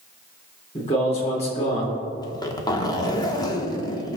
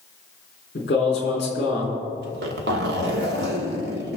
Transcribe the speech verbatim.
The gulls once gone.